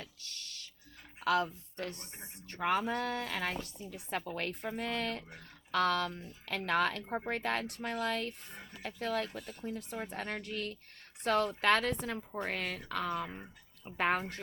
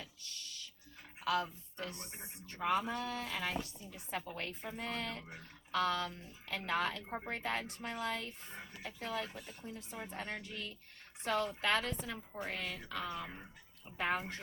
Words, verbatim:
much of this trauma, and I just need to step away from it um, and not incorporate that into my life, I feel like, with the Queen of Swords energy. So that is an important um, boundary